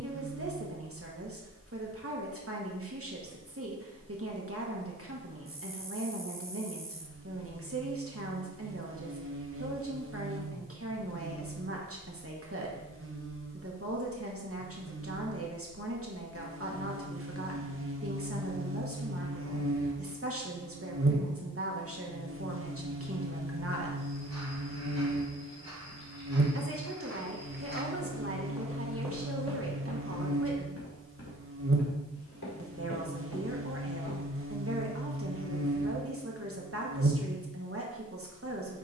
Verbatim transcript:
It was this, if any service, for the pirates, finding few ships at sea, began to gather into companies and to land on their dominions, ruining cities, towns, and villages, pillaging, burning, and carrying away as much as they could. The bold attempts and actions of John Davis, born at Jamaica, ought not to be forgotten, being some of the most remarkable, especially his rare brilliance and valor shown in the aforementioned Kingdom of Granada. As they turned away, they almost collided with Paddy O'Leary and Paul of Whitton. With barrels of beer or ale, and very often he would throw these liquors about the streets and wet people's clothes with